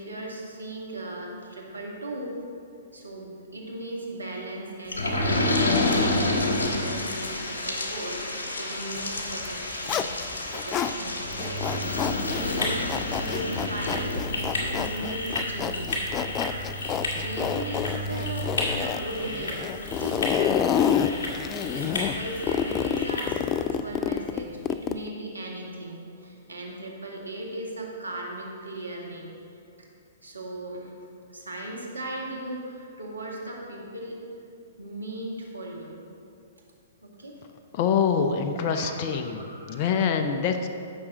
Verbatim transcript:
we are seeing uh, triple two, so it means balance and harmony. When we see triple four, it means perfection. When we see triple five, it means harmony. It means achievement. And when we see triple six, it means success. And triple seven has a simple message. It may be anything. And triple eight is a karmic clearing. So signs guide you towards the people meant for you. Okay. Oh, interesting. Man, that's